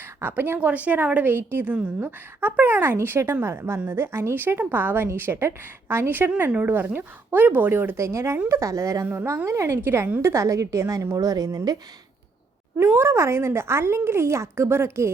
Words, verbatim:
അപ്പോൾ ഞാൻ കുറച്ച് നേരം അവിടെ വെയിറ്റ് ചെയ്ത് നിന്നു. അപ്പോഴാണ് അനീഷേട്ടൻ വന്നത്. അനീഷേട്ടൻ പാവ അനീഷേട്ടൻ അനീഷേട്ടൻ എന്നോട് പറഞ്ഞു ഒരു ബോഡി കൊടുത്തു കഴിഞ്ഞാൽ രണ്ട് തല തരാമെന്ന് പറഞ്ഞു. അങ്ങനെയാണ് എനിക്ക് രണ്ട് തല കിട്ടിയെന്ന് അനുമോള് പറയുന്നുണ്ട്. നൂറ പറയുന്നുണ്ട് അല്ലെങ്കിൽ ഈ അക്ബറൊക്കെ